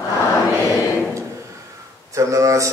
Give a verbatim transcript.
아멘. 전능하신